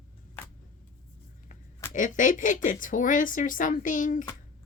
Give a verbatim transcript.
If they picked a Taurus or something,